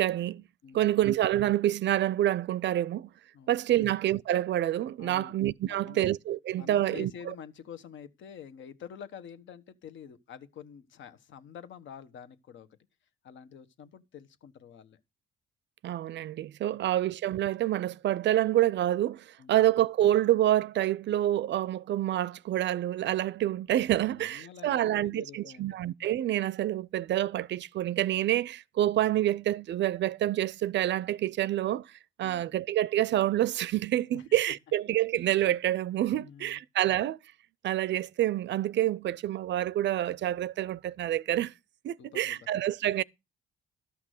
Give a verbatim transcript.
అని. కొన్ని కొన్ని సార్లు నన్ను పిసినారని కూడా అనుకుంటారేమో. బట్ స్టిల్ అవును. నాకేం ఫరక్ పడదు. అవును. నాకు ని నాకు మనం, తెలుసు ఎంత మనం చేసేది ఇంపార్టెంట్ మంచి కోసమయితే ఇంగ ఇతరులకు అదేంటంటే తెలీదు. అది కొన్ని స సందర్భం రావాలి దానికి కూడా ఒకటి. అలాంటిదొచ్చినప్పుడు తెలుసుకుంటారు వాళ్ళే. అవునండి. సో, ఆ విషయంలో అయితే మనస్పర్ధలని గూడా గాదు. హ్మ్. అదొక కోల్డ్ వార్ టైప్‌లో ఆహ్, ముఖం మార్చుకోవడాలు అలాంటివుంటాయి గదా! అన్నీ సో, అలాంటివే అలాంటి చిన్న జరుగుతాయండి. చిన్నవుంటాయి. నేనసలు పెద్దగా పట్టించుకోను. ఇంక నేనే కోపాన్ని వ్యక్తత్ వ్య వ్యక్తం చేస్తుంటే ఎలా అంటే కిచెన్‌లో ఆహ్, హ్మ్. గట్టి గట్టిగా సౌండ్‌లొస్తుంటాయి. గట్టిగా గిన్నెలు పెట్టడము హ్మ్. అలా, అలా జేస్తే అందుకే కొంచెం మా వారు గూడా జాగ్రత్తగా ఉంటారు నా దగ్గర. సూపర్. సూపర్. అనవసరంగా